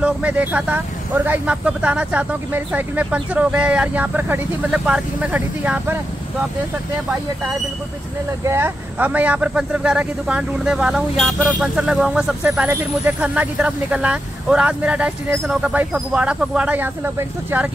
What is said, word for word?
लोग में देखा था। और गाइस मैं आपको बताना चाहता हूँ कि मेरी साइकिल में पंचर हो गया यार। यहाँ पर खड़ी थी, मतलब पार्किंग में खड़ी थी यहाँ पर, तो आप देख सकते हैं भाई ये टायर बिल्कुल पिछले लग गया है। अब मैं यहाँ पर पंचर वगैरह की दुकान ढूंढने वाला हूँ यहाँ पर, और पंचर लगवाऊंगा सबसे पहले, फिर मुझे खन्ना की तरफ निकलना है। और आज मेरा डेस्टिनेशन होगा भाई फगवाड़ा। फगवाड़ा यहाँ से लगभग एक सौ चार